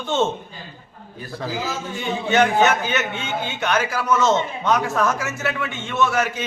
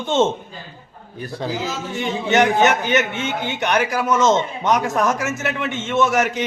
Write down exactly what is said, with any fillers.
ఈ కార్యక్రమంలో మాకు సహకరించినటువంటి ఈఓ గారికి